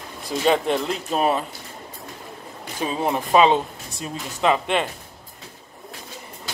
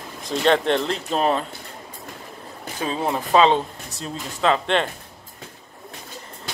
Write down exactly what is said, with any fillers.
So we got that leak going. So we want to follow, see if we can stop that.